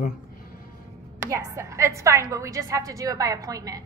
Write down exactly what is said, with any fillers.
Yes, it's fine, but we just have to do it by appointment.